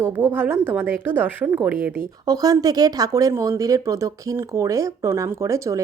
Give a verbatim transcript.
তবুও ভাবলাম তোমাদের একটু দর্শন করিয়ে দিই। ওখান থেকে ঠাকুরের মন্দিরের প্রদক্ষিণ করে প্রণাম করে চলে